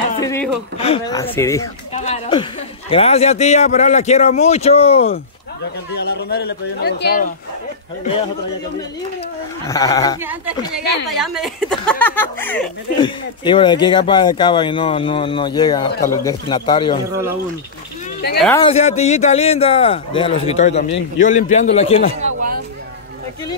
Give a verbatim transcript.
Así dijo. Así dijo. Gracias, tía, pero la quiero mucho. Yo aquel día a la Romero le pedí una bolsada. Antes que llegué hasta allá me... Sí, bueno, aquí capaz de acaban y no, no, no llegan hasta los destinatarios. Gracias, tillita linda. Deja los escritorios también. Yo limpiándola aquí en la...